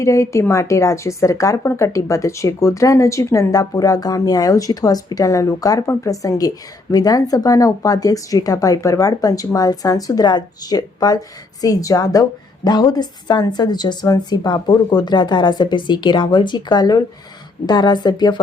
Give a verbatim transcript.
રહે તે માટે રાજ્ય સરકાર પણ કટિબદ્ધ છે। ગોધરા નજીક નંદાપુરા ગામે આયોજિત હોસ્પિટલના લોકાર્પણ પ્રસંગે વિધાનસભાના ઉપાધ્યક્ષ જેઠાભાઈ ભરવાડ, પંચમહાલ સાંસદ રાજપાલસિંહ જાદવ, દાહોદ સાંસદ જસવંતસિંહ ભાભોર, ગોધરા ધારાસભ્ય સી કે રાવલજી, કાલોલ ધારાસભ્ય